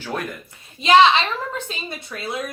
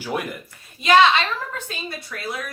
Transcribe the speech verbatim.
enjoyed it. Yeah, I remember seeing the trailers